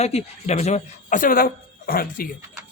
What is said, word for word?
कि अच्छा बताओ। अच्छा ठीक है।